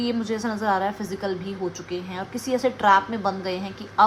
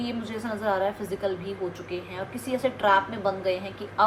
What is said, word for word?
ये मुझे ऐसा नज़र आ रहा है फिजिकल भी हो चुके हैं और किसी ऐसे ट्रैप में बन गए हैं कि अब